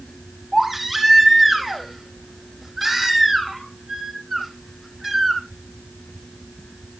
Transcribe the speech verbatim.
(no speech)